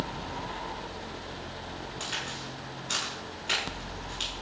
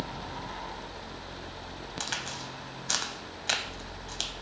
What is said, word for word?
(no speech)